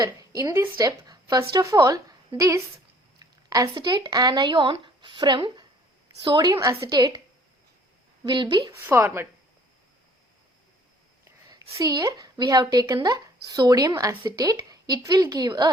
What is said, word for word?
In this step, first of all, this acetate anion from sodium acetate will be formed. See here, we have taken the sodium acetate. It will give us